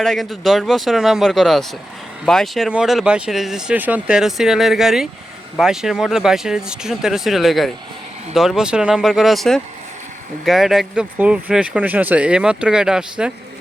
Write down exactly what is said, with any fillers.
এটা কিন্তু দশ বছরের নাম্বার করা আছে, বাইশের মডেল, বাইশের রেজিস্ট্রেশন, তেরো সিরিয়ালের গাড়ি, বাইশের মডেল, বাইশের রেজিস্ট্রেশন, তেরো সিরিয়ালের গাড়ি, দশ বছরের নাম্বার করা আছে। গাড়িটা একদম ফুল ফ্রেশ কন্ডিশন আছে, এইমাত্র গাড়িটা আসছে।